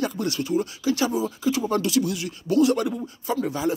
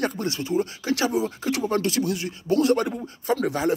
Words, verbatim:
yak bu respecté kan ci kan ci boban dossier bu ngi bon sa ba de femme de valeur